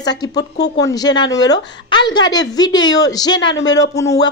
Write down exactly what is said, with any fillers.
ça qui peut qu'on Gena Numelo al regarder vidéo Gena Numelo pour nous